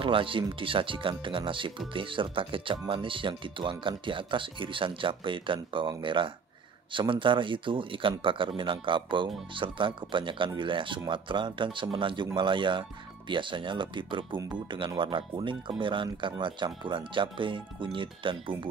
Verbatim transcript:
lazim disajikan dengan nasi putih serta kecap manis yang dituangkan di atas irisan cabai dan bawang merah. Sementara itu, ikan bakar Minangkabau serta kebanyakan wilayah Sumatera dan Semenanjung Malaya biasanya lebih berbumbu dengan warna kuning kemerahan karena campuran cabai, kunyit, dan bumbu